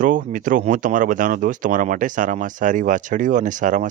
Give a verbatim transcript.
મિત્રો મિત્રો હું તમારા બધાનો દોસ્ત તમારા માટે સારામાં સારી વાછડીઓ અને સારામાં